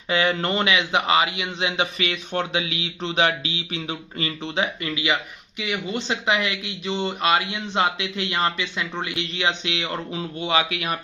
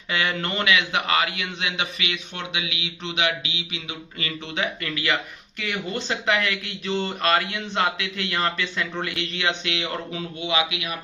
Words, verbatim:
uh, known as the Aryans and the face for the lead to the deep into into the India, कि हो सकता है कि जो आर्यंस आते थे यहाँ पे सेंट्रल एशिया से और उन वो आके यहाँ